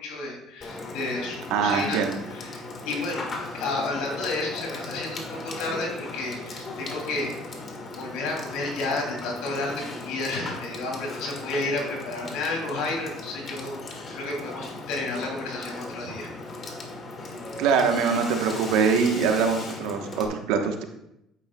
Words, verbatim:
mucho de, de su Ah, cocina. entiendo. Y bueno, ah, hablando de eso, se me está haciendo un poco tarde porque tengo que volver a comer ya, de tanto hablar de comida, me dio hambre, entonces voy a ir a prepararme algo, Jairo, entonces yo creo que podemos terminar la conversación otro día. Claro, amigo, no te preocupes, ahí hablamos otros, otros platos.